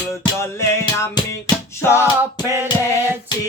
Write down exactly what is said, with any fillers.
জলে আমি সব ফেলেছি।